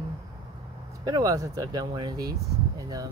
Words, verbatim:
It's been a while since I've done one of these, and um,